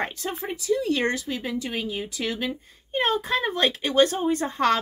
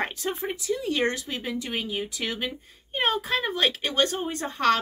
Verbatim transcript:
Right, so for two years we've been doing YouTube, and, you know, kind of like, it was always a hobby.